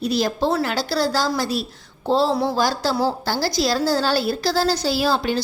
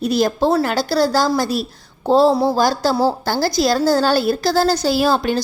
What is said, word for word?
இது எப்பவும் நடக்கிறது தான் மதி. கோவமோ வருத்தமோ தங்கச்சி இறந்ததுனால இருக்க தானே செய்யும் அப்படின்னு